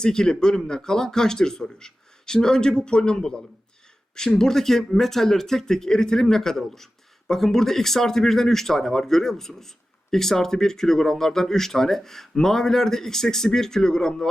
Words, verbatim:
ikili bölümünden kalan kaçtır soruyor. Şimdi önce bu polinomu bulalım. Şimdi buradaki metalleri tek tek eritelim, ne kadar olur? Bakın burada x artı birden üç tane var, görüyor musunuz? X artı bir kilogramlardan üç tane. Mavilerde x eksi bir kilogramlı var.